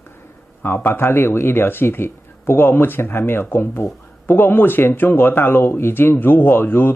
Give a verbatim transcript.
啊，把它列为医疗气体，不过目前还没有公布。不过目前中国大陆已经如火如